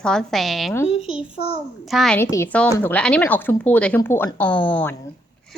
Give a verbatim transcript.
ซ้อนแสงนี่สีส้มใช่นี่สีส้มถูกแล้วอันนี้มันออกชมพูแต่ชมพูอ่อนๆ